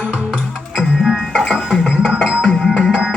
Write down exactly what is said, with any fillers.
(no speech)